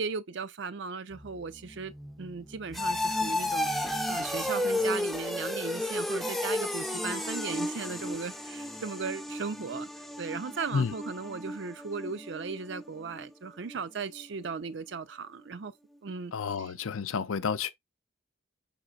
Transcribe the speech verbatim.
也有比较繁忙了之后，我其实嗯，基本上是属于那种呃学校跟家里面两点一线，或者再加一个补习班三点一线的这么个这么个生活。对，然后再往后，嗯可能我就是出国留学了，一直在国外，就是很少再去到那个教堂。然后嗯，哦，就很少回到去